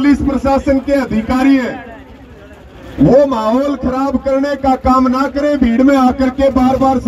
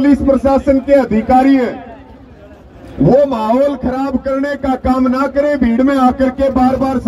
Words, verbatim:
police प्रशासन के अधिकारी हैं वो माहौल खराब करने का काम ना करें, भीड़ में आकर के बार बार